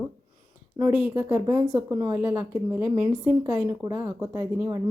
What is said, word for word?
ನೋಡಿ ಈಗ ಕರ್ಬೇವಿನ ಸೊಪ್ಪನ್ನು ಆಯಿಲಲ್ಲಿ ಹಾಕಿದ ಮೇಲೆ ಮೆಣಸಿನಕಾಯಿನೂ ಕೂಡ ಹಾಕೋತಾ ಇದ್ದೀನಿ.